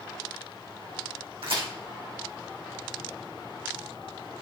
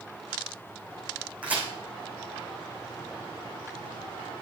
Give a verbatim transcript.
(no speech)